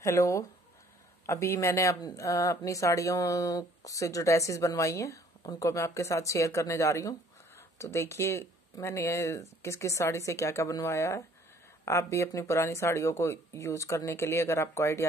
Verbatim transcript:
Hello, अभी मैंने up, अपनी साड़ियों से जो ड्रेसेस बनवाई हैं उनको मैं आपके साथ शेयर करने जा रही हूँ। तो देखिए मैंने किस किस साड़ी से क्या क्या बनवाया है। आप भी अपनी पुरानी साड़ियों को यूज करने के लिए अगर आपको आइडिया